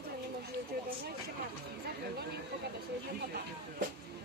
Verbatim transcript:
Może, że do wejścia matki. Zaglądanie i pogadać, że nie